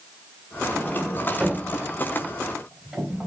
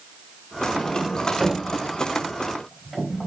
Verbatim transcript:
(no speech)